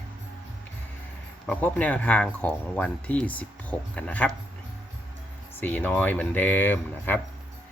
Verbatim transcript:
มาพบแนวทางของวันที่สิบหกกันนะครับสี่น้อยเหมือนเดิมนะครับ